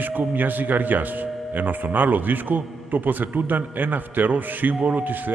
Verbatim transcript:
δίσκο μιας ζυγαριάς, ενώ στον άλλο δίσκο τοποθετούνταν ένα φτερό σύμβολο της